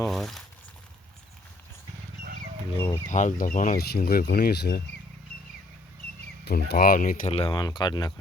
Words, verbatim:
જો ફાલ તો ઘણો સિંગોય ઘણી છે પણ ભાવ નહીં એટલે વાન કાઢ નાખ